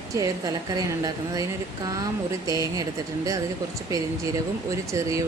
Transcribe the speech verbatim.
ഒരു തലക്കറിയാണ് ഉണ്ടാക്കുന്നത്. അതിനൊരു കാ മുറി തേങ്ങ എടുത്തിട്ടുണ്ട്. അതിൽ കുറച്ച് പെരിഞ്ചീരകവും ഒരു ചെറിയ